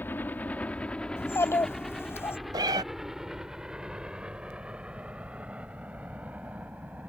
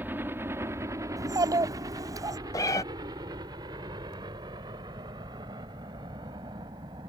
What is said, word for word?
Aduh.